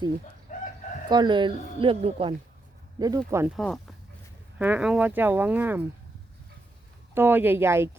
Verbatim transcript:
ซีก็เลยเลือกดูก่อนเดี๋ยวดูก่อนพ่อหาเอาว่าเจ้าว่างามตอใหญ่ๆ